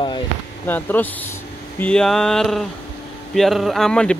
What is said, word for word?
Nah terus biar biar aman di